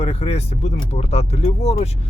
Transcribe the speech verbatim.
перехресті будемо повертати ліворуч,